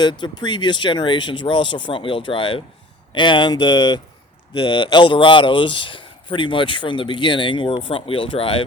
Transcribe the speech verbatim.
The, the previous generations were also front-wheel drive, and the the Eldorados, pretty much from the beginning, were front-wheel drive.